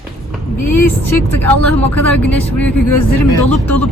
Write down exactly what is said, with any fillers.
Biz çıktık. Allah'ım o kadar güneş vuruyor ki gözlerim evet. dolup dolup